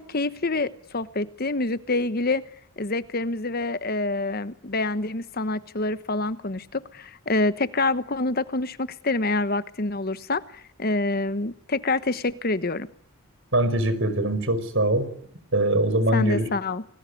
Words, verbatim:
Keyifli bir sohbetti. Müzikle ilgili zevklerimizi ve e, beğendiğimiz sanatçıları falan konuştuk. E, tekrar bu konuda konuşmak isterim eğer vaktin olursa. E, tekrar teşekkür ediyorum. Ben teşekkür ederim. Çok sağ ol. Ee, o zaman Sen de görüşürüz. sağ ol.